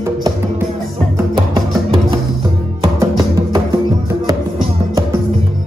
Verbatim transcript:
(no speech)